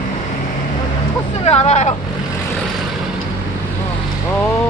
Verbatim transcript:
코스를 알아요. 어.